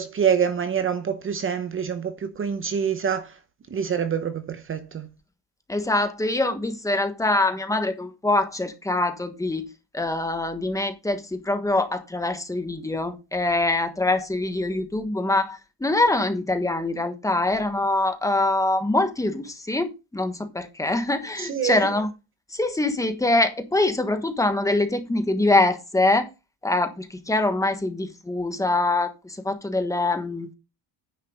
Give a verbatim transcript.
spiega in maniera un po' più semplice, un po' più concisa, lì sarebbe proprio perfetto. Esatto, io ho visto in realtà mia madre che un po' ha cercato di, eh, di mettersi proprio attraverso i video, eh, attraverso i video YouTube, ma non erano gli italiani in realtà, erano eh, molti russi, non so perché, Sì, c'erano, sì sì sì, che, e poi soprattutto hanno delle tecniche diverse, eh, perché chiaro ormai si è diffusa questo fatto del,